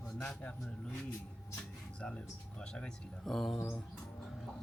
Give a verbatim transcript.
নাকে আপনার লই জালের কষা খাইছিলাম। ও